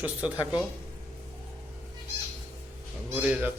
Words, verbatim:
সুস্থ থাকো। ঘুরে যাচ্ছে।